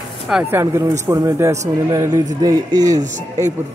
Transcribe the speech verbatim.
All right, family, good news for the minute. That's when the man of the today is April